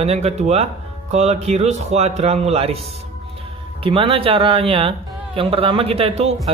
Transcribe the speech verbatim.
Dan yang kedua, Colchicirrus quadrangularis. Gimana caranya? Yang pertama kita itu